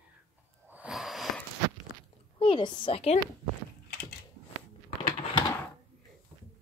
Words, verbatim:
Wait a second.